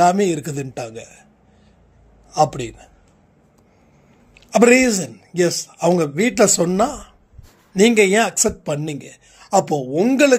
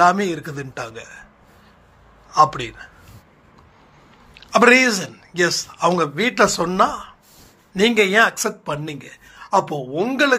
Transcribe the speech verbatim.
எல்லாமே இருக்குதுன்ட்டாங்க அப்படின்னு. அப்போ ரீசன் எஸ் அவங்க வீட்டில் சொன்னால் நீங்கள் ஏன் அக்செப்ட் பண்ணீங்க? அப்போது உங்களுக்கு